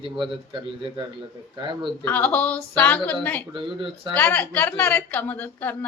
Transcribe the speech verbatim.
मदत करली ते करलं तर काय म्हणते? हो सांगत नाही. करणार आहेत का मदत करणार?